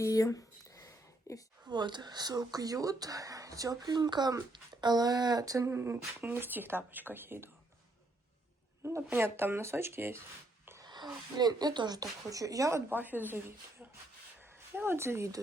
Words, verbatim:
І, і от, so cute, тепленька, але це не в цих тапочках я йду. Ну, понятно, там носочки є. Блін, я теж так хочу. Я от Баффі завідую. Я от завідую.